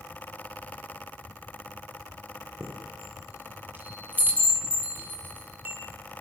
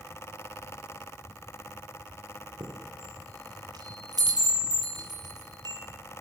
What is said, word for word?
(no speech)